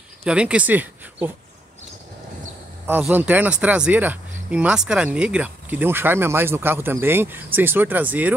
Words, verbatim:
Já vem com esse... as lanternas traseiras em máscara negra, que deu um charme a mais no carro também. Sensor traseiro.